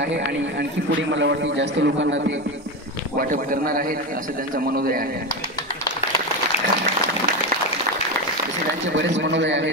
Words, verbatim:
आहे आणि आणखी पुढे मला वाटतं जास्त लोकांना ते वाटप करणार आहेत असं त्यांचा मनोदय आहे. त्यांचे बरेच मनोदय आहेत.